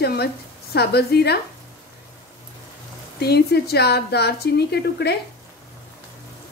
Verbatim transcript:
चम्मच साबुत जीरा, तीन से चार दालचीनी के टुकड़े,